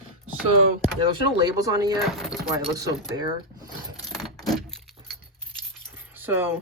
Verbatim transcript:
So, yeah, there's no labels on it yet. That's why it looks so bare. So,